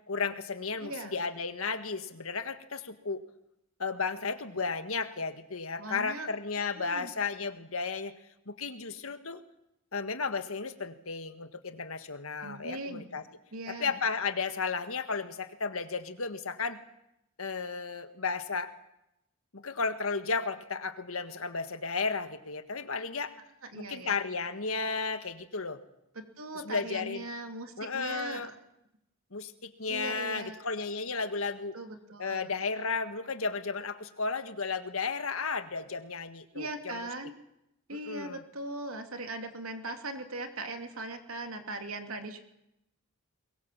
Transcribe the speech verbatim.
Kurang kesenian musti Iya. diadain lagi. Sebenarnya kan kita suku, eee, bangsanya tuh banyak ya gitu ya, Banyak, karakternya, mhm. bahasanya, budayanya. Mungkin justru tuh, eee, memang bahasa Inggris penting untuk internasional ya Penting, komunikasi. Tapi iya. apa ada salahnya kalau misal kita belajar juga misalkan, eee, bahasa mungkin kalau terlalu jauh kalau kita aku bilang misalkan bahasa daerah gitu ya, tapi paling nggak Heeh, iya mungkin iya. tariannya kayak gitu loh. Betul, Terus belajarin tariannya, musiknya. heeh, musiknya Iya iya. gitu, kalau nyanyiannya lagu-lagu, Betul eee, betul. daerah. Dulu kan zaman-zaman aku sekolah juga lagu daerah ada jam nyanyi Iya tuh, jam kan? musik. Iya Mhm. betul, eee, sering ada pementasan gitu ya Kak ya misalnya kan, nah tarian tradisio